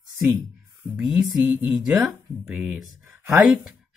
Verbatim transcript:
C. B C is a base. Height